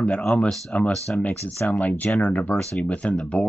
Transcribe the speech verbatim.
that almost almost makes it sound like gender diversity within the board.